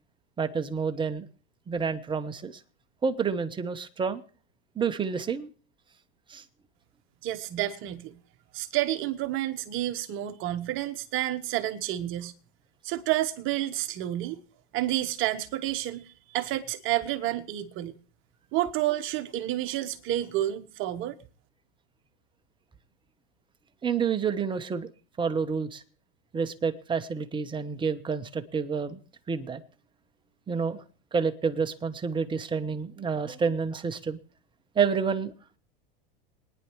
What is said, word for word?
matters more than grand promises. Hope remains, you know, strong. Do you feel the same? Yes, definitely. Steady improvements gives more confidence than sudden changes. So trust builds slowly and this transportation affects everyone equally. What role should individuals play going forward? Individual, you know, should follow rules, respect facilities, and give constructive uh, feedback. You know, collective responsibility strengthening uh, strengthens system. Everyone